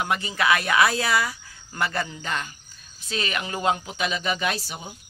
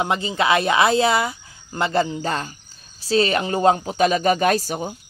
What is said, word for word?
maging kaaya-aya, maganda. Kasi ang luwang po talaga guys, oh.